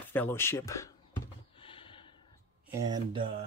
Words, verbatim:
fellowship. And uh,